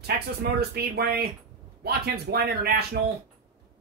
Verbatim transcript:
Texas Motor Speedway, Watkins Glen International,